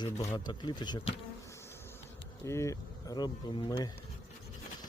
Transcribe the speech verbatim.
Дуже багато кліточок і робимо ми